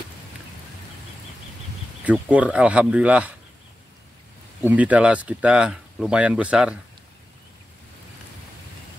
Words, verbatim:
Syukur alhamdulillah umbi talas kita lumayan besar.